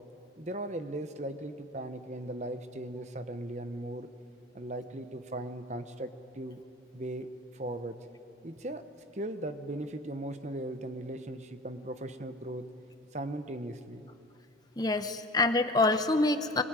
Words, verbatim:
They are less likely to panic when the life changes suddenly and more likely to find constructive way forwards. It's a skill that benefit emotional health and relationship and professional growth simultaneously. Yes, and it also makes